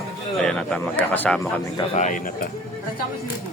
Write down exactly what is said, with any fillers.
Ayan at magkakasama kaming kakain at